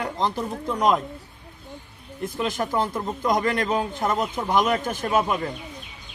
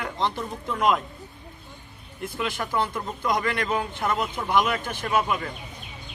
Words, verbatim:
অন্তর্ভুক্ত নয়, স্কুলের সাথে অন্তর্ভুক্ত হবেন এবং সারা বছর ভালো একটা সেবা পাবেন।